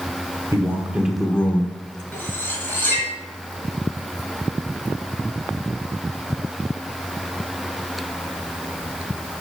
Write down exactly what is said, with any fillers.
He walked into the room.